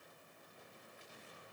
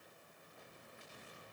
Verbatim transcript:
(no speech)